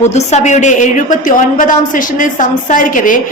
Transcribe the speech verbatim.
പൊതുസഭയുടെ എഴുപത്തി ഒൻപതാം സെഷനിൽ സംസാരിക്കവേ